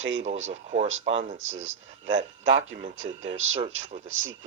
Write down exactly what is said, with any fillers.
tables of correspondences that documented their search for the secret